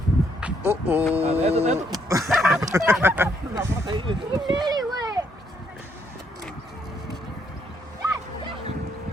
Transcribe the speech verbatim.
ഓ